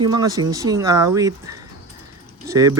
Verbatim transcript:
Yung mga singsing, awit, seven